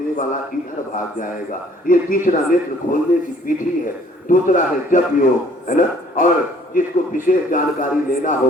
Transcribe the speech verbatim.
वाला इधर भाग जाएगा। ये तीसरा नेत्र खोलने की विधि है। दूसरा है जप योग, है ना। और जिसको विशेष जानकारी लेना हो